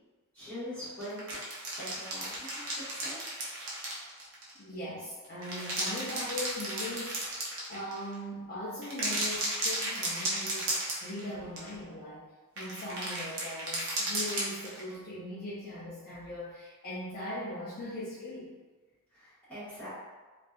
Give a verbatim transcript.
Je souhaite être Yes, and family values movies um, also made kids read about money a lot. Inside your parents, you is supposed to immediately understand your entire emotional history. Exactly.